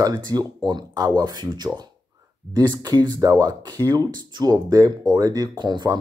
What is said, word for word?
brutality on our future. These kids that were killed, two of them already confirmed